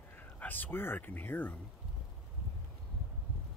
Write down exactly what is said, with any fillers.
I swear I can hear him.